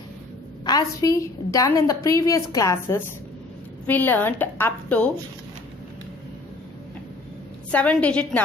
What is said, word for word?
As we done in the previous classes, we learnt up to seven digit number.